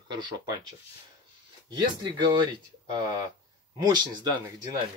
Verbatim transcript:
хорошо панчер. Если говорить о мощность данных динамик